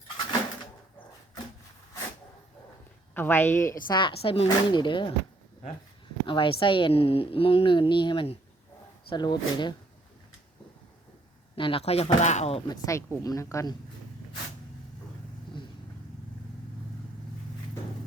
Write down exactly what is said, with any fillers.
เอาไว้ซะใส่มุงนี่เด้อเด้อเอาไว้ใส่มุงนืนนี่ให้มันสโลปเลยเด้อนั่นแหละค่อยจะพาว่าเอามาใส่กลุ่มนะก่อน